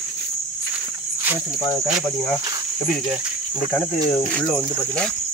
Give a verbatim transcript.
கிணறு பார்த்தீங்கன்னா எப்படி இருக்கு? இந்த கிணத்து உள்ளே வந்து பார்த்தீங்கன்னா